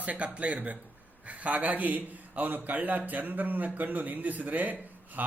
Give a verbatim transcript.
ಕತ್ಲೆ ಇರಬೇಕು. ಹಾಗಾಗಿ ಅವನು ಕಳ್ಳ ಚಂದ್ರನ ಕಂಡು ನಿಂದಿಸಿದ್ರೆ